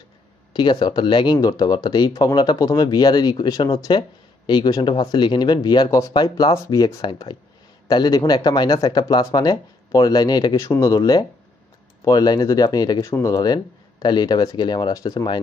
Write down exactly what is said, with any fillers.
ঠিক আছে, অর্থাৎ ল্যাগিং ধরতে হবে। অর্থাৎ এই ফর্মুলাটা প্রথমে ভিআর এর ইকুয়েশন হচ্ছে, এই ইকুয়েশনটা ফার্স্টে লিখে নেবেন VR cos phi plus VX sine phi. তাইলে দেখুন একটা মাইনাস একটা প্লাস মানে পরের লাইনে এটাকে শূন্য ধরলে, পরের লাইনে যদি আপনি এটাকে শূন্য ধরেন তাহলে এটা বেসিক্যালি আমার আসতেছে মাইনাস